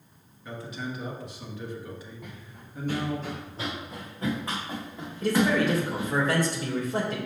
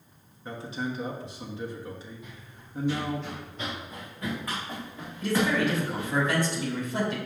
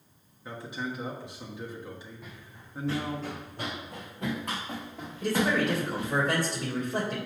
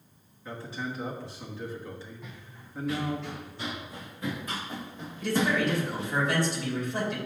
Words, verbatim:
Got the tent up with some difficulty, and now... It is very difficult for events to be reflected